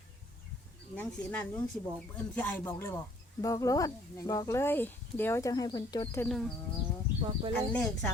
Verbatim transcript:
ยังสินั่นยังสิบอกเอ็มซีไอบอกเลยบอกบอกรถบอกเลยเดี๋ยวจะให้เพิ่นจดเท่านึงบอกไปเลยอันเลข